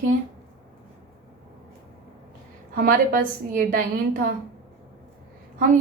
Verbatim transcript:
ठीक है, हमारे पास ये डाइन था, हम